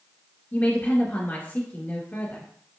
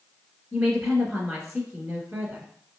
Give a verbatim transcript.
You may depend upon my seeking no further.